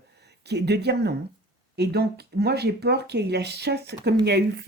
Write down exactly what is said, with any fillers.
qui, de dire non. Et donc, moi, j'ai peur qu'il y ait la chasse, comme il y a eu